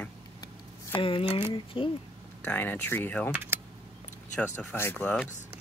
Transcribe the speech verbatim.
Energy. Dinah Tree Hill. Justified Gloves.